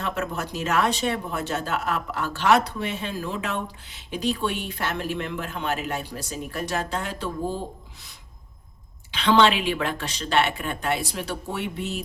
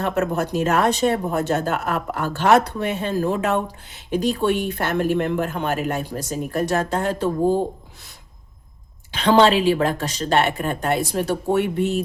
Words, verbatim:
यहाँ पर बहुत निराश है, बहुत ज़्यादा आप आघात हुए हैं। नो डाउट यदि कोई फैमिली मेम्बर हमारे लाइफ में से निकल जाता है तो वो हमारे लिए बड़ा कष्टदायक रहता है, इसमें तो कोई भी